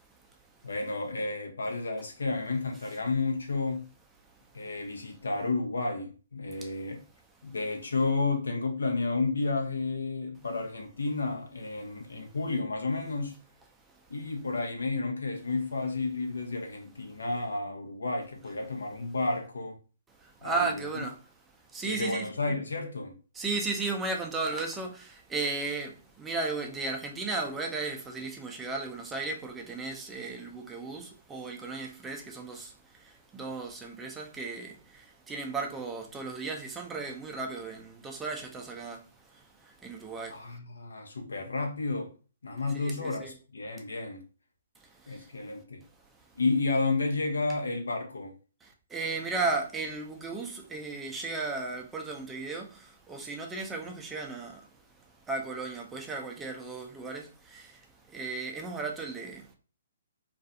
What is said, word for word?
Bueno, eh, parce, sabes que a mí me encantaría mucho eh, visitar Uruguay. Eh, de hecho, tengo planeado un viaje para Argentina en, en julio, más o menos. Y por ahí me dijeron que es muy fácil ir desde Argentina a Uruguay, que podría tomar un barco Ah, qué bueno. Sí, desde sí, sí. Buenos Aires, ¿cierto? Sí, sí, sí, vos me habías contado algo de eso. Eh, mira, de, de Argentina a Uruguay acá es facilísimo llegar de Buenos Aires porque tenés el Buquebus o el Colonia Express, que son dos, dos empresas que tienen barcos todos los días y son re- muy rápidos. En dos horas ya estás acá en Uruguay. Ah, súper rápido, nada más Sí, dos sí, sí. horas. Bien, bien, excelente. ¿Y, y a dónde llega el barco? Eh, mira, el buquebús eh, llega al puerto de Montevideo, o si no tenés algunos que llegan a, a Colonia, podés llegar a cualquiera de los dos lugares. Eh, es más barato el de,